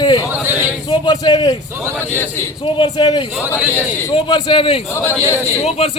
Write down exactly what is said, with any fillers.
super savings super savings super savings super savings super